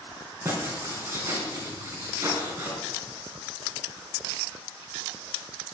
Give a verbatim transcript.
(no speech)